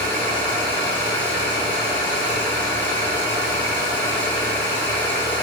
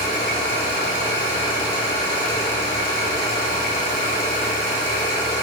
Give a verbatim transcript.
(no speech)